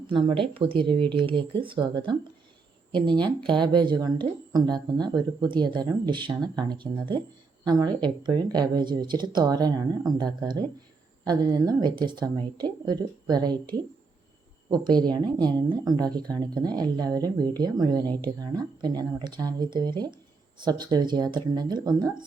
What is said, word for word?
നമ്മുടെ പുതിയൊരു വീഡിയോയിലേക്ക് സ്വാഗതം. ഇന്ന് ഞാൻ കാബേജ് കൊണ്ട് ഉണ്ടാക്കുന്ന ഒരു പുതിയ തരം ഡിഷാണ് കാണിക്കുന്നത്. നമ്മൾ എപ്പോഴും കാബേജ് വെച്ചിട്ട് തോരനാണ് ഉണ്ടാക്കാറ്. അതിൽ നിന്നും വ്യത്യസ്തമായിട്ട് ഒരു വെറൈറ്റി ഉപ്പേരിയാണ് ഞാനിന്ന് ഉണ്ടാക്കി കാണിക്കുന്നത്. എല്ലാവരും വീഡിയോ മുഴുവനായിട്ട് കാണാം. പിന്നെ നമ്മുടെ ചാനൽ ഇതുവരെ സബ്സ്ക്രൈബ് ചെയ്യാത്തതുണ്ടെങ്കിൽ ഒന്ന്